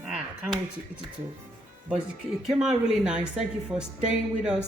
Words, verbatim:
Ah, I can't wait to eat it too. But it came out really nice. Thank you for staying with us.